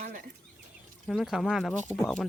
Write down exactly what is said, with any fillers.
นั่นแหละมันเข้ามาแล้วว่ากูบอกมัน